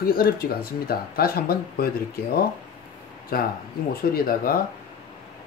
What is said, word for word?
크게 어렵지가 않습니다. 다시 한번 보여드릴게요. 자, 이 모서리에다가